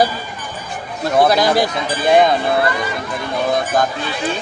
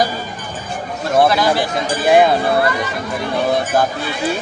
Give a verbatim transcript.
દર્શન કરી આવ્યા અને દર્શન કરીને ચા પીએ છીએ.